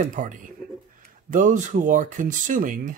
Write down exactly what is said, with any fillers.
Party, those who are consuming